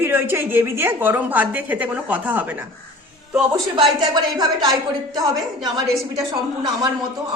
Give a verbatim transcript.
রয়েছে এই গ্রেভি দিয়ে গরম ভাত দিয়ে খেতে কোনো কথা হবে না। তো অবশ্যই বাড়িতে একবার এইভাবে ট্রাই করতে হবে যে আমার রেসিপিটা সম্পূর্ণ আমার মতো